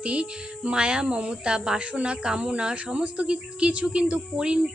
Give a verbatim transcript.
মায়া মমতা বাসনা কামনা সমস্ত কিছু কিন্তু পরি